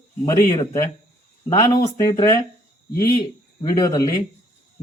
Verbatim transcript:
ಮರಿ ಇರುತ್ತೆ. ನಾನು ಸ್ನೇಹಿತರೆ ಈ ವಿಡಿಯೋದಲ್ಲಿ